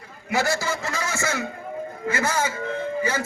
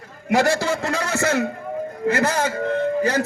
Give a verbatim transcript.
मदत व पुनर्वसन विभाग यांचा